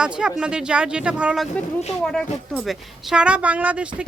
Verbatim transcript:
আছে, আপনাদের যার যেটা ভালো লাগবে দ্রুত অর্ডার করতে হবে। সারা বাংলাদেশ থেকে